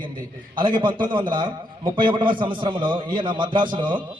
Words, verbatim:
అలాగే పంతొమ్మిది వందల ముప్పై ఒకటవ సంవత్సరంలో ఈయన మద్రాసులో